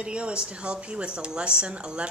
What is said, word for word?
Video is to help you with the lesson eleven.